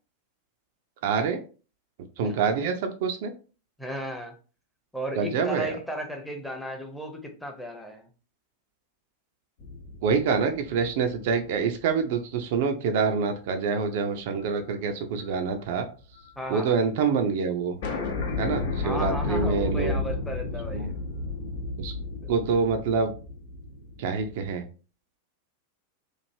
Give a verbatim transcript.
अरे हाँ। चमका दिया सबको उसने। हाँ, और एक गजब है तारा यार। एक तारा करके एक गाना है जो वो भी कितना प्यारा है। वही कहा ना कि फ्रेशनेस है, चाहे इसका भी तो, तो सुनो, केदारनाथ का जय हो जय हो शंकर करके ऐसा कुछ गाना था। हाँ वो तो हाँ एंथम बन गया वो, है ना, हाँ हाँ हाँ शिवरात्रि हाँ, वो में भाई यहाँ लोग बजता रहता है भाई। उसको तो मतलब क्या ही कहें।